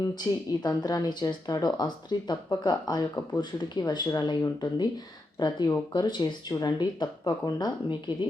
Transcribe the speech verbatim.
నుంచి ఈ తంత్రాన్ని చేస్తాడో ఆ స్త్రీ తప్పక ఆ యొక్క పురుషుడికి వశురాలై ఉంటుంది. ప్రతి ఒక్కరూ చేసి చూడండి, తప్పకుండా మీకు ఇది